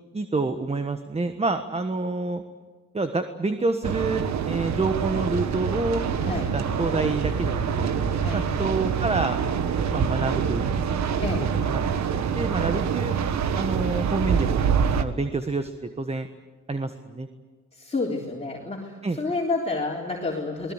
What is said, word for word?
いいと思いますね。まあ、あの、要は、が勉強する、ええ、情報のルートを、はい。学東大だけじゃなく、ま、はい。人から、ま、学ぶというか、ええ。で、学ぶという、あの、方面でも、あの、勉強する余地って当然ありますよね。そうですよね。ま、ええ。その辺だったら、なんかその、た